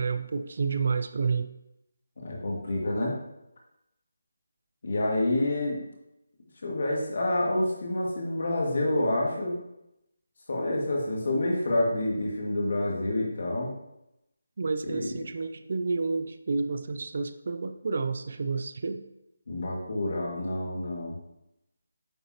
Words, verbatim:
É um pouquinho demais pra mim. É, complica, né? E aí, deixa eu ver, ah, os filmes assim do Brasil, eu acho, só esse assim, eu sou meio fraco de, de filme do Brasil e tal. Mas E recentemente teve um que fez bastante sucesso, que foi o Bacurau. Você chegou a assistir? Bacurau, não, não.